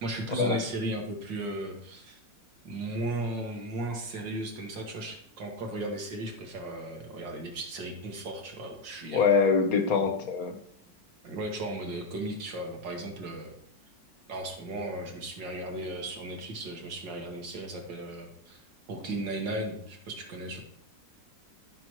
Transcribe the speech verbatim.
Moi, je suis plus dans les Ouais. séries un peu plus euh, moins, moins sérieuses comme ça, tu vois. je- quand, quand je regarde des séries, je préfère euh, regarder des petites séries confort, tu vois, où je suis, euh, Ouais, ou détente. euh. ouais, tu vois, en mode comique, tu vois. Par exemple, euh, là, en ce moment, euh, je me suis mis à regarder euh, sur Netflix, euh, je me suis mis à regarder une série qui s'appelle euh, Brooklyn Nine-Nine. Je sais pas si tu connais, tu vois.